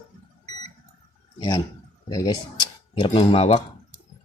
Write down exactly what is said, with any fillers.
Yan. Okay guys. Hirap nang humawak.